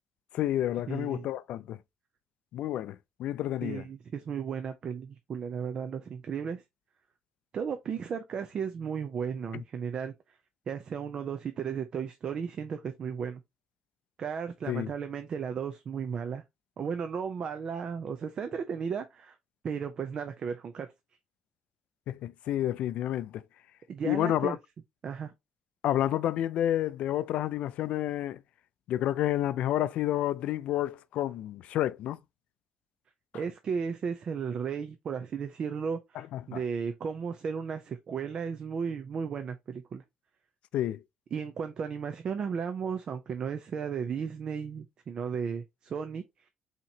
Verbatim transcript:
Sí, de verdad que me gusta Sí, bastante. Muy buena, muy entretenida. sí, sí es muy buena película, la verdad, Los Increíbles. Todo Pixar casi es muy bueno en general, ya sea uno, dos y tres de Toy Story, siento que es muy bueno. Cars, Sí, lamentablemente la dos muy mala. O bueno, no mala, o sea, está entretenida, pero pues nada que ver con Cars. sí, definitivamente. Y Ya bueno, la habla- tercera, ajá. hablando también de, de otras animaciones, yo creo que la mejor ha sido DreamWorks con Shrek, ¿no? Es que ese es el rey, por así decirlo, de cómo ser una secuela. Es muy, muy buena película. Sí, Y en cuanto a animación hablamos, aunque no sea de Disney, sino de Sony,